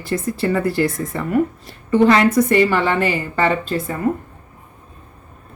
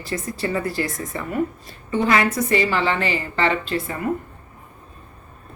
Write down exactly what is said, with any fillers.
చేసి చిన్నది చేసేసాము. టూ హ్యాండ్స్ సేమ్ అలానే ప్యారప్ చేసాము.